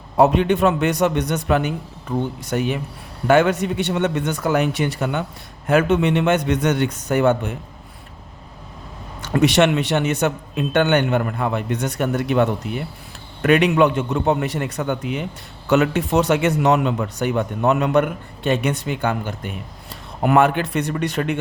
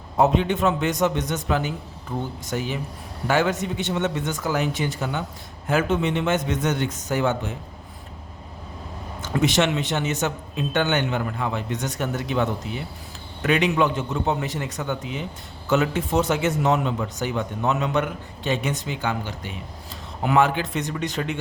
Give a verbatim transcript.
Objective from base of business planning, true, सही है। Diversification मतलब बिजनेस का लाइन चेंज करना। Help to minimise business risk, सही बात है। विजन मिशन ये सब इंटरनल एनवायरनमेंट, हाँ भाई बिजनेस के अंदर की बात होती है। ट्रेडिंग ब्लॉक जो ग्रुप ऑफ नेशन एक साथ आती है। Collective force against non member, सही बात है, नॉन मेंबर के अगेंस्ट में काम करते हैं। और मार्केट फिजिबिलिटी स्टडी